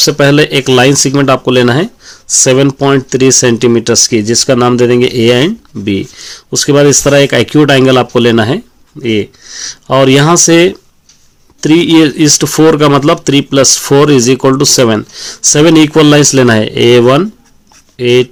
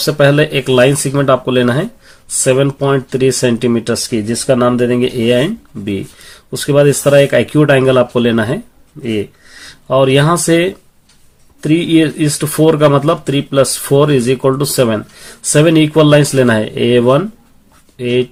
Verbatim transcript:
सबसे पहले एक लाइन सेगमेंट आपको लेना है सेवन पॉइंट थ्री सेंटीमीटर्स की, जिसका नाम दे देंगे ए एंड बी। उसके बाद इस तरह एक एक्यूट एंगल आपको लेना है ए, और यहाँ से थ्री इज टू फोर का मतलब three plus four is equal to seven. Seven equal lines लेना है ए वन, ए